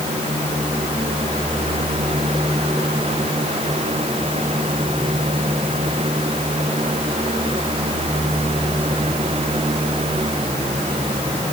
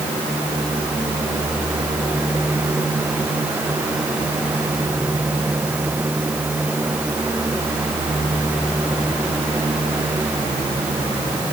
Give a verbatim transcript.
(no speech)